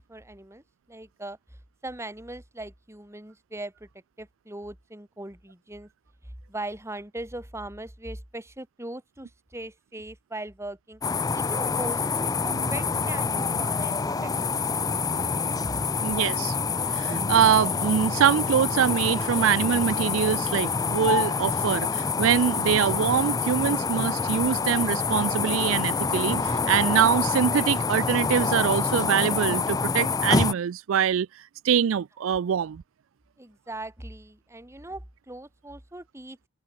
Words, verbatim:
for animals. Like uh, some animals, like humans, wear protective clothes in cold regions, while hunters or farmers wear special clothes to stay safe while working. Even also, you know, pets can use similar protective techniques. Yes. Uh, mm, some clothes are made from animal materials like wool or fur. When they are warm, humans must use them responsibly and ethically. And now, synthetic alternatives are also available to protect animals while staying uh, uh, warm. Exactly. And you know, clothes also teach